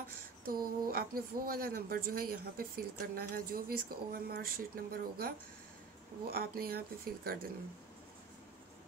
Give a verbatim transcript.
तो आपने वो वाला नंबर जो है यहाँ पे फिल करना है। जो भी इसका O M R sheet number होगा वो आपने यहाँ पे फिल कर देना।